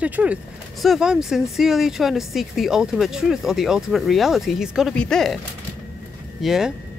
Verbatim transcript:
the truth. So if I'm sincerely trying to seek the ultimate truth or the ultimate reality, he's got to be there. Yeah?